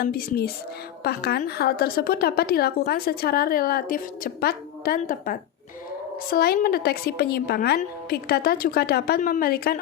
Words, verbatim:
bisnis. Bahkan, hal tersebut dapat dilakukan secara relatif cepat dan tepat. Selain mendeteksi penyimpangan, Big Data juga dapat memberikan